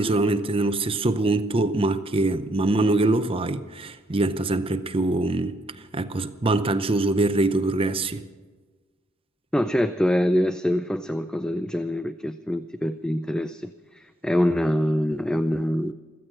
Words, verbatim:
solamente nello stesso punto, ma che man mano che lo fai diventa sempre più, ecco, vantaggioso per i tuoi progressi. No, certo, eh, deve essere per forza qualcosa del genere, perché altrimenti perdi l'interesse. È un, è un,